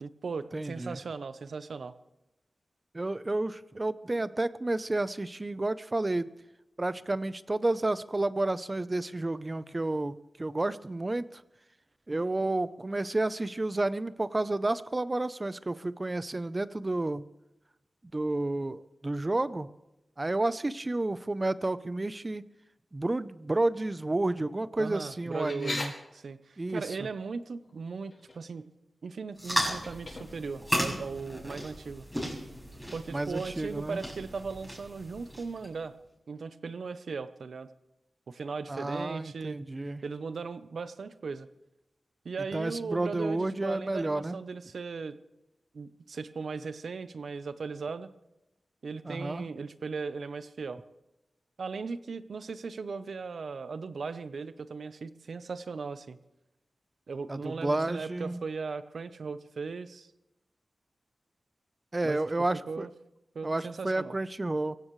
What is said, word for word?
E, pô, Entendi. sensacional, sensacional. Eu, eu, eu tenho, até comecei a assistir, igual eu te falei, praticamente todas as colaborações desse joguinho que eu, que eu gosto muito. Eu comecei a assistir os animes por causa das colaborações que eu fui conhecendo dentro do, do, do jogo. Aí eu assisti o Fullmetal Alchemist Brotherhood, alguma coisa Aham, assim, o anime. Sim. Cara, Isso. ele é muito, muito, tipo assim, infinitamente superior ao, ao mais antigo. Porque, mais tipo, antigo, o antigo né? parece que ele tava lançando junto com o mangá. Então, tipo, ele não é fiel, tá ligado? O final é diferente. Ah, entendi. Eles mudaram bastante coisa. E aí, então esse Brotherhood tipo, é melhor, né? Dele ser, ser tipo mais recente, mais atualizada, ele tem, uhum. ele tipo ele é, ele é mais fiel. Além de que, não sei se você chegou a ver a, a dublagem dele, que eu também achei sensacional assim. Eu a não dublagem... lembro se na época foi a Crunchyroll que fez. É, mas, eu, tipo, eu acho ficou, que foi, eu acho que foi a Crunchyroll.